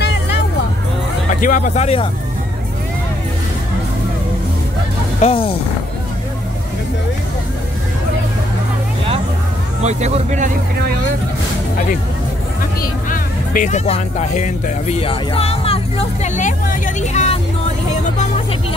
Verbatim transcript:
Aquí va a pasar, hija. Ah. Moisés Urbina dijo que no iba a llover. Aquí. Aquí, ah. ¿Viste cuánta gente había allá? Los teléfonos, yo dije, ah, no, dije, yo no vamos a hacer